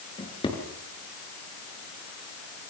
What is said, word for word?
(no speech)